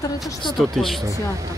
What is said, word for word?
Это что сто тысяч. Театр?